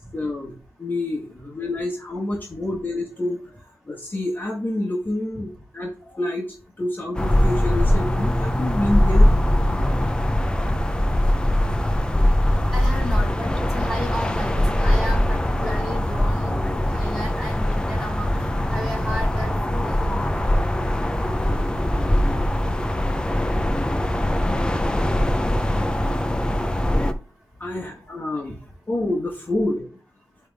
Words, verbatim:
uh, we realize how much more there is to uh, see. I've been looking at flights to Southeast Asia recently. Have you been there? I have not, but it's high on my list. I am particularly drawn to Thailand and Vietnam. I have heard that food is incredible. I um, oh, the food.